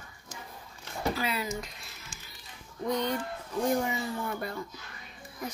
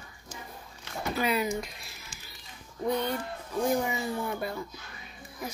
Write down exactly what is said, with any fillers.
and we we learn more about